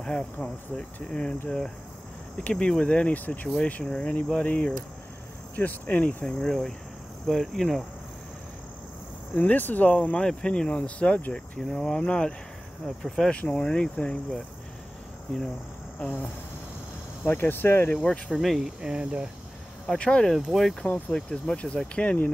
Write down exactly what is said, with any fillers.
have conflict, and uh, it could be with any situation or anybody or just anything really. But you know, and this is all my opinion on the subject. You know, I'm not a professional or anything, but you know, uh, like I said, it works for me, and uh, I try to avoid conflict as much as I can. You know.